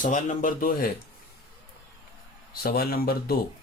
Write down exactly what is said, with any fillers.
सवाल नंबर दो है, सवाल नंबर दो,